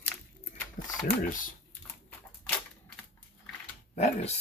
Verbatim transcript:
That's serious. That is